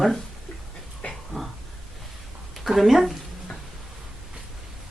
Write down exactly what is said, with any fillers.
어. 그러면